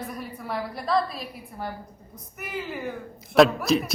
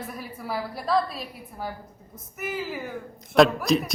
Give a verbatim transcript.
Взагалі це має виглядати, який це має бути типу стиль, що робити?